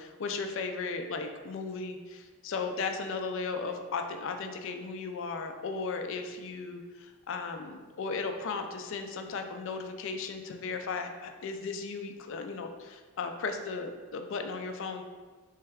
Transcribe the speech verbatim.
what's your favorite like movie. So that's another layer of auth- authenticating who you are. Or if you um, or it'll prompt to send some type of notification to verify, is this you? You cl- uh, you know, uh, press the, the button on your phone